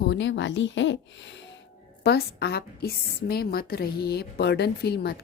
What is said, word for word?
होने वाली है। बस आप इसमें मत रहिए, बर्डन फील मत